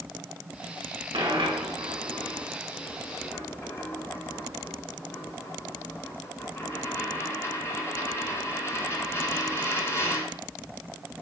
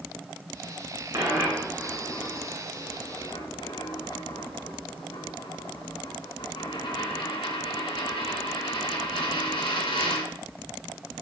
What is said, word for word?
(no speech)